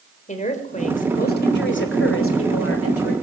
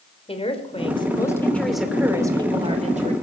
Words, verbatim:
In earthquakes, most injuries occur as people are entering